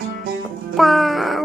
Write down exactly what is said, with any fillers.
Bye.